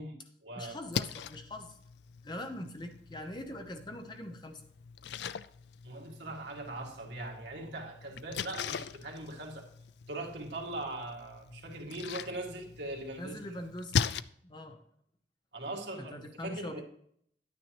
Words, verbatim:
مش حظ يا اسطى، مش حظ، غباء من فليك. يعني ايه تبقى كسبان وتهاجم بخمسه؟ دي بصراحه حاجه تعصب يعني يعني انت كسبان لا بتهاجم بخمسه، انت رحت مطلع مش فاكر مين، رحت نزلت ليفاندوسكي نزل ليفاندوسكي اه انا اصلا فاكر